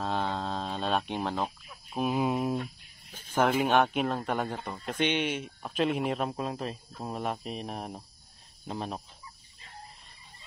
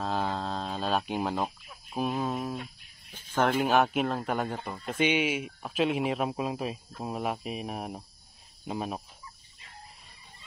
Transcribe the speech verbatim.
uh, lalaking manok. Kung sariling akin lang talaga to, kasi actually hiniram ko lang to eh, itong lalaki na ano na manok.